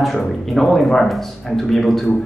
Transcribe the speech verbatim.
naturally in all environments and to be able to